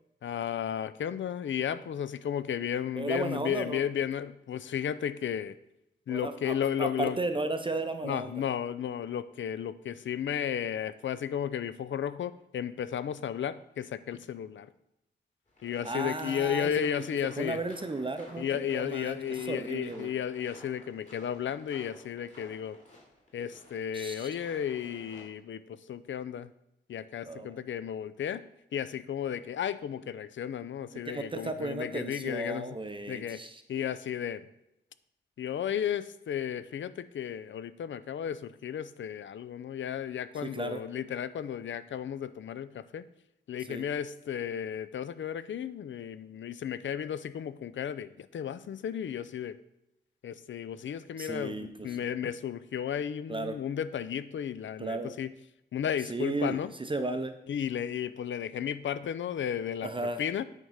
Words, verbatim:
Ah, ¿qué onda? Y ya, pues así como que bien, Era buena bien, onda, bien, bien, ¿no? bien, pues fíjate que O era, lo que, lo, a- lo, aparte de lo, no agraciada, era buena no, onda. no, no, lo que, lo que sí me fue así como que mi foco rojo, empezamos a hablar, que saqué el celular. Y yo así de que, y yo, yo, Ah, yo, yo se, así, se pone a ver así, el celular. No, y, yo- y, no yo- y, yo- manches, eso es y, horrible, y, y- y güey. yo- y así de que me quedo hablando y así de que digo, este, oye, y, y pues tú, ¿qué onda? Y acá te No. cuenta que me voltea y así como de que, ay, como que reacciona, ¿no? Así De que de no que te como está que, poniendo de que dije, de que no, atención, de güey. que, y yo así de, y hoy, este, fíjate que ahorita me acaba de surgir, este, algo, ¿no? Ya, ya Sí, cuando, claro. literal, cuando ya acabamos de tomar el café, le dije, mira, Sí. este, ¿te vas a quedar aquí? Y, me- y se me queda viendo así como con cara de, ¿ya te vas, en serio? Y yo así de, este, digo, sí, es que mira, Sí, pues me, me surgió ahí un, un claro, detallito y la, la neta claro. sí, una disculpa, Sí, ¿no? sí se vale. Y le, y pues le dejé mi parte, ¿no? De, de la Ajá. propina.